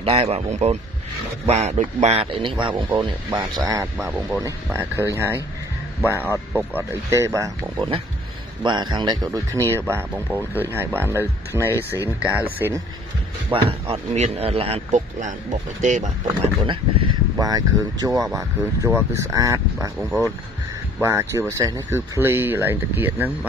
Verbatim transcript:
đai bà bông bồn bà đôi bà đấy ní bà bông bồn này bà sạch bà bông bồn này bà khơi hái bà ọt bục ọt ấy tê bà bông bồn á bà khang đây có đôi kia bà bông bồn khơi hái bà nơi này xín cá xín bà ọt miên làn bục làn bọc ấy tê bà bông bồn á bà khơi chua bà khơi chua cứ sạch bà bông bồn bà chưa bà xe nó cứ pli lại thực hiện nâng